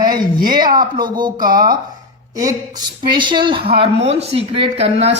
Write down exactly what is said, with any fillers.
ये आप लोगों का एक स्पेशल हार्मोन सीक्रेट करना